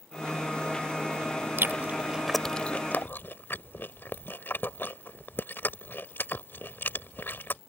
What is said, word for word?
(no speech)